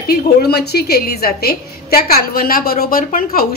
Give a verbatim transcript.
ती घोळ मच्छी केली जाते, त्या कालवना बरोबर पण खाऊ